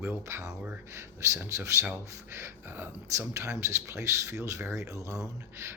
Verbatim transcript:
willpower, the sense of self. Um, sometimes this place feels very alone.